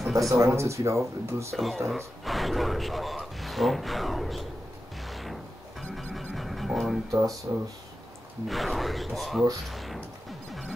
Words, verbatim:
Und das räumt uns jetzt wieder auf, du bist alles da ist. So. Und das ist, ist wurscht.